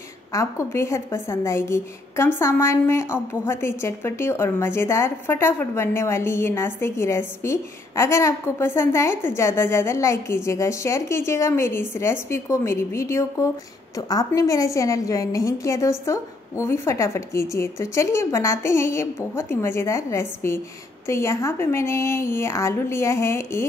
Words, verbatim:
आपको बेहद पसंद आएगी। कम सामान में और बहुत ही चटपटी और मज़ेदार फटाफट बनने वाली ये नाश्ते की रेसिपी अगर आपको पसंद आए तो ज़्यादा ज़्यादा लाइक कीजिएगा, शेयर कीजिएगा मेरी इस रेसिपी को, मेरी वीडियो को। तो आपने मेरा चैनल ज्वाइन नहीं किया दोस्तों, वो भी फटाफट कीजिए। तो चलिए बनाते हैं ये बहुत ही मज़ेदार रेसिपी। तो यहाँ पे मैंने ये आलू लिया है एक